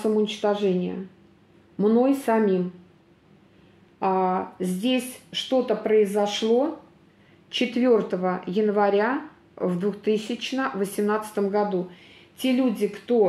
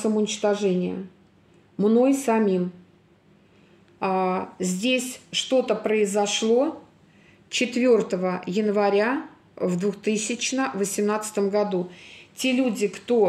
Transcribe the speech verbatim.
самоуничтожения мной самим. А, здесь что-то произошло четвёртого января в две тысячи восемнадцатом году. Те люди, кто